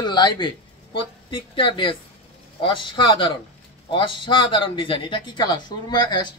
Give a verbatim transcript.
লাইভে প্রত্যেকটা ড্রেস অসাধারণ অসাধারণ ডিজাইন। এটা কি কালার? সুরমা অ্যাশ